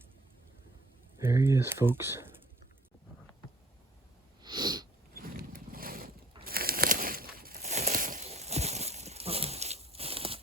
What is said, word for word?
There he is, folks.